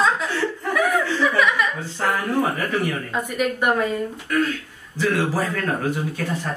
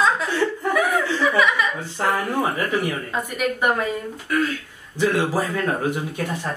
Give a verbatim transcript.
सानो भनेर टुङ्ग्याउने एकदमै जुन बोयफ्रेन्डहरू जुन केटा साथी